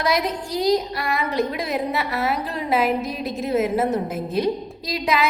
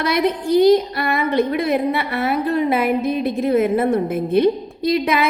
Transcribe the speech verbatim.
അതായത് ഈ ആംഗിൾ ഇവിടെ വരുന്ന ആംഗിൾ നയൻറ്റി ഡിഗ്രി വരണമെന്നുണ്ടെങ്കിൽ ഈ ഡയ